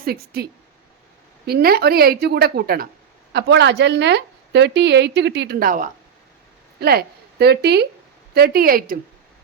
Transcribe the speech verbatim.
Sixty, പിന്നെ ഒരു eight കൂടെ കൂട്ടണം. അപ്പോൾ അജലിന് തേർട്ടി എയ്റ്റ് കിട്ടിയിട്ടുണ്ടാവാം അല്ലേ? Thirty thirty എയ്റ്റും